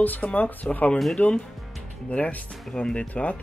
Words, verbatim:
gemaakt. Wat gaan we nu doen? De rest van dit water